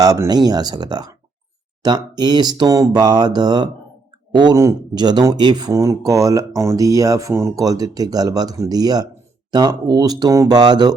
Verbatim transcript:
ਪੰਜਾਬ ਨਹੀਂ ਆ ਸਕਦਾ। ਤਾਂ ਇਸ ਤੋਂ ਬਾਅਦ ਉਹਨੂੰ ਜਦੋਂ ਇਹ ਫੋਨ ਕਾਲ ਆਉਂਦੀ ਆ, ਫੋਨ ਕਾਲ ਦੇ ਉੱਤੇ ਗੱਲਬਾਤ ਹੁੰਦੀ ਆ, ਤਾਂ ਉਸ ਤੋਂ ਬਾਅਦ